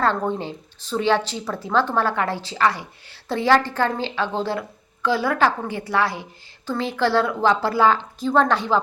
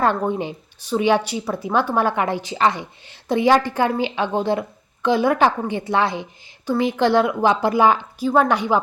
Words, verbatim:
रांगोळीने सूर्याची प्रतिमा तुम्हाला काढायची आहे. तर या ठिकाणी मी अगोदर कलर टाकून घेतला आहे. तुम्ही कलर वापरला किंवा नाही वापरला